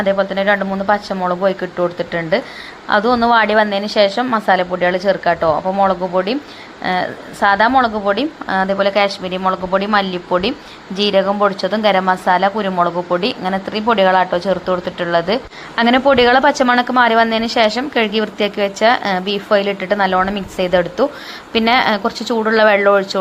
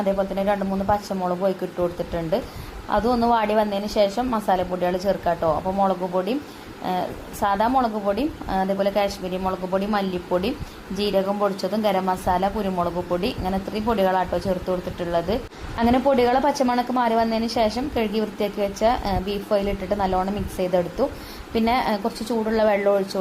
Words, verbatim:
അതേപോലെ തന്നെ രണ്ട് മൂന്ന് പച്ചമുളകും ഒക്കെ ഇട്ട് കൊടുത്തിട്ടുണ്ട്. അതും ഒന്ന് വാടി വന്നതിന് ശേഷം മസാലപ്പൊടികൾ ചേർക്കാം കേട്ടോ. അപ്പോൾ മുളക് പൊടിയും സാധാ മുളക് പൊടിയും അതേപോലെ കാശ്മീരി മുളക് പൊടി, മല്ലിപ്പൊടി, ജീരകം പൊടിച്ചതും, ഗരം മസാല, കുരുമുളക് പൊടി, അങ്ങനെ ഇത്രയും പൊടികളാട്ടോ ചേർത്ത് കൊടുത്തിട്ടുള്ളത്. അങ്ങനെ പൊടികൾ പച്ചമണക്ക് മാറി വന്നതിന് ശേഷം കഴുകി വൃത്തിയാക്കി വെച്ച ബീഫ് ഓയിൽ ഇട്ടിട്ട് നല്ലോണം മിക്സ് ചെയ്തെടുത്തു. പിന്നെ കുറച്ച് ചൂടുള്ള വെള്ളം ഒഴിച്ചു